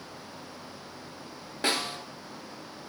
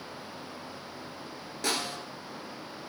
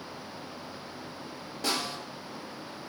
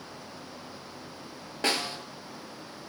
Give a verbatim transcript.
(no speech)